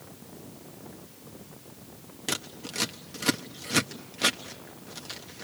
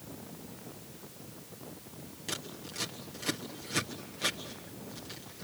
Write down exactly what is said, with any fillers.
(no speech)